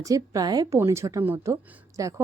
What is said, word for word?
যে প্রায় পৌনে ছটা মতো। দেখো